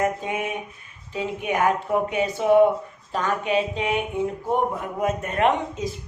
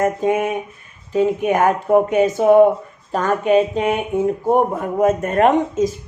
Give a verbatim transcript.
कहते हैं जिनके हाथ को केसो तहाँ कहते हैं इनको भगवत धर्म इस